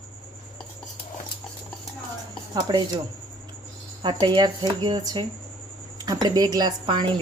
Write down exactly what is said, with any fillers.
આપણે જો આ તૈયાર થઈ ગયો છે. આપણે બે ગ્લાસ પાણી